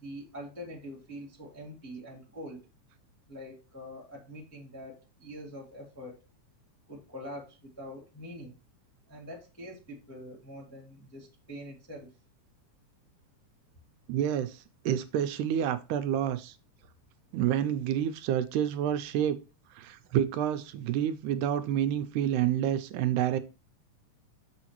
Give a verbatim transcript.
The alternative feels so empty and cold, like uh, admitting that years of effort could collapse without meaning. And that scares people more than just pain itself. Yes, especially after loss, when grief searches for shape, because grief without meaning feel endless and direct.